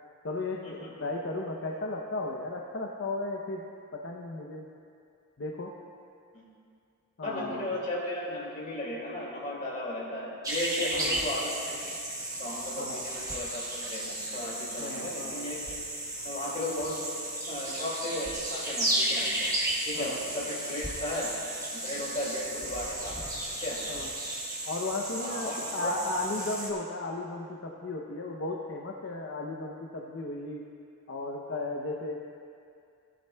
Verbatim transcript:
चलो ये हम्म। ट्राई करूंगा, कैसा लगता होगा यार, अच्छा लगता होगा या फिर पता नहीं मुझे। देखो। हम्म। हाँ, नमकीन हाँ। चाय तो यार नमकीन ही लगेगा ना, नमक डाला हुआ रहता है। ये है कि हम लोग तो हाँ, आलस में थे, तो हम लोग को हाँ, पीने में थोड़ा सा वो रहेगा, थोड़ा अजीब सा लगेगा। हाँ, लेकिन ये है कि वहाँ के लोग बहुत अ, शौक से खाते हैं, ठीक है। ठीक है, हाँ, उनका फिक्स रेट होता है, ब्रेड होता है, ब्रेड को दबा के खाता है, ठीक है। हाँ। और वहाँ की हाँ, और आ, थोड़ा आलू दम जो होता है, आलू दम की सब्जी होती है वो बहुत फेमस है, आलू दम की सब्जी हुई। और क- जैसे